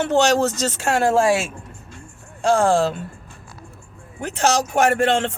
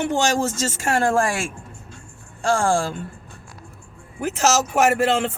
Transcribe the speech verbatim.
Boy was just kind of like, um, we talked quite a bit on the